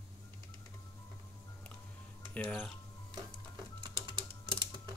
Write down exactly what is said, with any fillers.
Yeah.